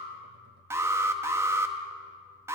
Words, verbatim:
(no speech)